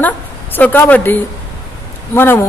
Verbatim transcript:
so కాబట్టి మనము